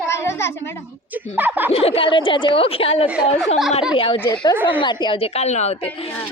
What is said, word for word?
કાલ રજા છે. ઓકે હાલો તો સોમવારથી આવજે તો સોમવારથી આવજે કાલ ન આવતે.